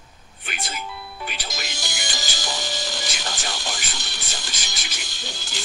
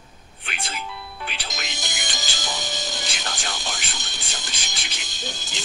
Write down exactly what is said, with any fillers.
翡翠被称为宇宙之光，是大家耳熟能详的奢侈品。